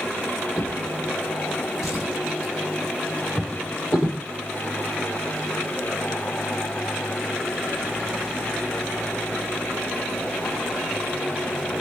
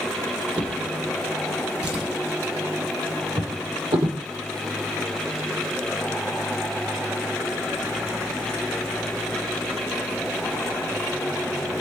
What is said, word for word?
(no speech)